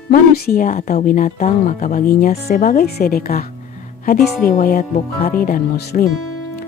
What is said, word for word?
manusia atau binatang, maka baginya sebagai sedekah. Hadis riwayat Bukhari dan Muslim.